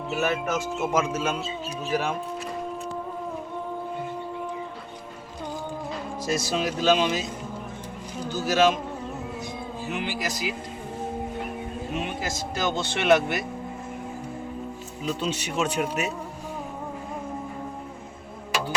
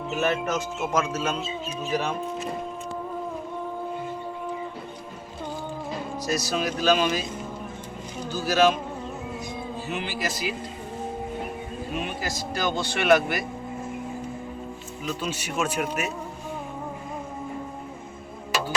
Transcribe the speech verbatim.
Blood টক্স copper দিলাম দু গ্রাম, সেই সঙ্গে দিলাম আমি দু গ্রাম হিউমিক অ্যাসিড। হিউমিক অ্যাসিডটা অবশ্যই লাগবে নতুন শিকড় ছেড়তে। দু